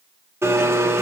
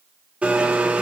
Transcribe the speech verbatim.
(no speech)